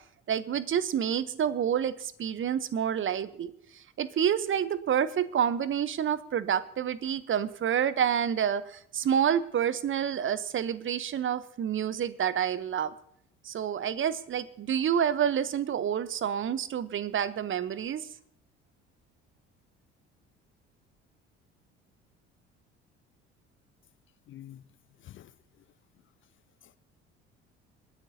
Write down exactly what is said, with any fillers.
like which just makes the whole experience more lively. It feels like the perfect combination of productivity, comfort, and uh, small personal uh, celebration of music that I love. So I guess, like, do you ever listen to old songs to bring back the memories?